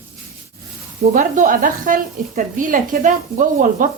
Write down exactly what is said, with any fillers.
وبرده ادخل التتبيله كده جوه البط